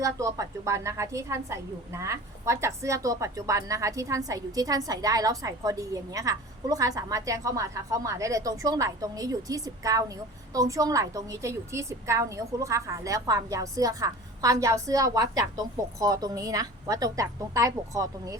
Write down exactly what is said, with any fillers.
เสื้อตัวปัจจุบันนะคะที่ท่านใส่อยู่นะวัดจากเสื้อตัวปัจจุบันนะคะที่ท่านใส่อยู่ที่ท่านใส่ได้แล้วใส่พอดีอย่างเงี้ยค่ะคุณลูกค้าสามารถแจ้งเข้ามาทักเข้ามาได้เลยตรงช่วงไหล่ตรงนี้อยู่ที่สิบเก้านิ้วตรงช่วงไหล่ตรงนี้จะอยู่ที่สิบเก้านิ้วคุณลูกค้าขาแล้วความยาวเสื้อค่ะความยาวเสื้อวัดจากตรงปกคอตรงนี้นะวัดตรงจากตรงใต้ปกคอตรงนี้